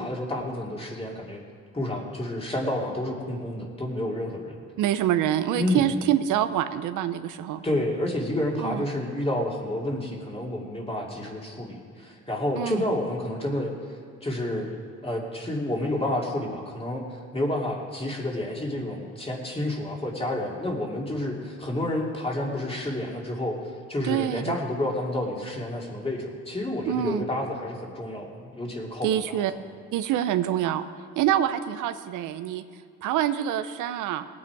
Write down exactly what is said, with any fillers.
来的时候，大部分的时间感觉路上就是山道上都是空空的，都没有任何人。没什么人，因为天是嗯，天比较晚，对吧？那个时候，对，而且一个人爬就嗯是遇到了很多问题，可能我们没有办法及时的处理。然后就算嗯我们可能真的就是呃，就是我们有办法处理吧，可能没有办法及时的联系这种亲亲属啊或者家人，那我们就是很多人爬山不是失联了之后，就是连对，家属都不知道他们到底失联在什么位置。其实我觉得有一个嗯。搭子还是很重要的，尤其是靠谱的搭子。的确，的确很重要。哎，那我还挺好奇的哎，你爬完这个山啊，